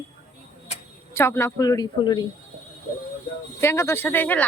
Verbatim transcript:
Chop না ফুলুরি ফুলুরি। প্রিয়াঙ্কা তোর সাথে এসে